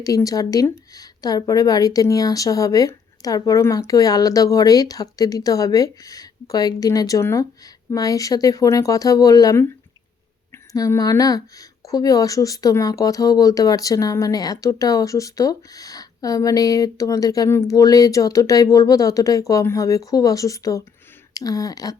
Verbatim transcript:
তিন চার দিন, তারপরে বাড়িতে নিয়ে আসা হবে। তারপরও মাকে ওই আলাদা ঘরেই থাকতে দিতে হবে কয়েকদিনের জন্য। মায়ের সাথে ফোনে কথা বললাম, মা না খুবই অসুস্থ, মা কথাও বলতে পারছে না, মানে এতটা অসুস্থ, মানে তোমাদেরকে আমি বলে যতটাই বলবো ততটাই কম হবে, খুব অসুস্থ।